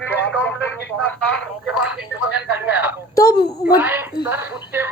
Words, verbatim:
तो